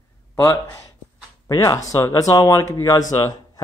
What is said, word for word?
But, but yeah, so that's all I want to give you guys a